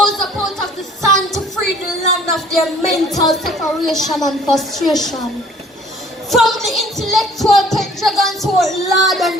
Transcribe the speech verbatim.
support of the sun to free the land of their mental separation and frustration. From the intellectual pet dragons who are Lord and